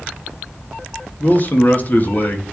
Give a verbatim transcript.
Wilson rested his leg